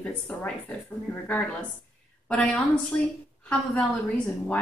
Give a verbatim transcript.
it's the right fit for me regardless. But I honestly have a valid reason why